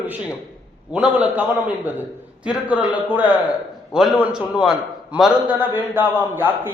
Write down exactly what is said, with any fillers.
விஷயம் உணவுல கவனம் என்பது. திருக்குறள்ல கூட வள்ளுவன் சொல்லுவான், மருந்தன வேண்டாவாம் யாக்கை